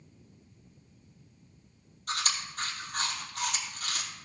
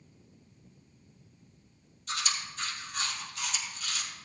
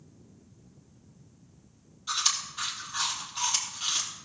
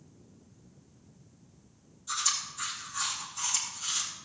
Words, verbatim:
(no speech)